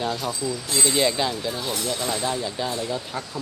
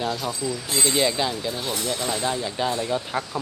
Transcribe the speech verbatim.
ยาคาคูนี่ก็แยกได้เหมือนกันนะผมแยกอะไรได้อยากได้อะไรก็ทักเข้า